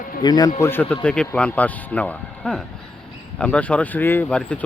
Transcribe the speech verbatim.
Union পরিষদ থেকে plan pass নেওয়া। হ্যাঁ, আমরা সরাসরি বাড়িতে